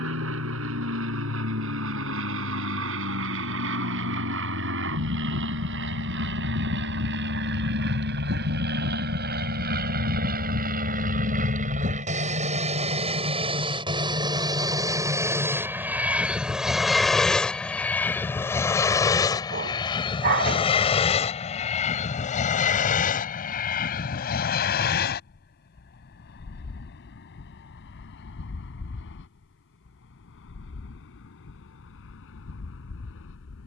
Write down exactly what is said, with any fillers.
(no speech)